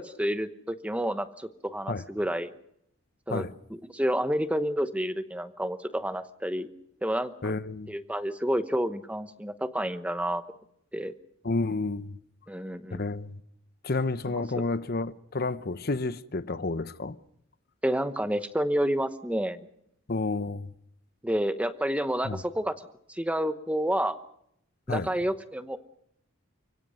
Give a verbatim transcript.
といる時もなんかちょっと話すぐらい、はいはい、もちろんアメリカ人同士でいる時なんかもちょっと話したり、でもなんかっていう感じですごい興味関心が高いんだなと思って。うん、うんうん、ちなみにそのお友達はトランプを支持してた方ですか？え、なんかね、人によりますね。うん、で、やっぱりでもなんかそこがちょっと違う子は、仲良くても、